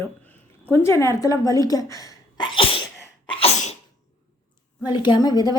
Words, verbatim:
கொஞ்ச நேரத்தில் வலிக்க வலிக்காமல் வித